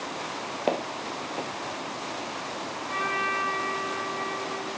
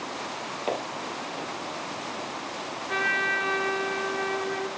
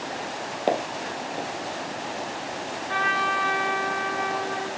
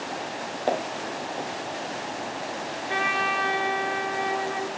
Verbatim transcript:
(no speech)